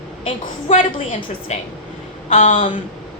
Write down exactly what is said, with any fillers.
incredibly interesting. Um,